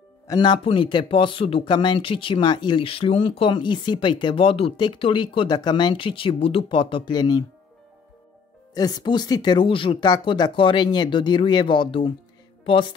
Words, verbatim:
Napunite posudu kamenčićima ili šljunkom i sipajte vodu tek toliko da kamenčići budu potopljeni. Spustite ružu tako da korenje dodiruje vodu. Postavite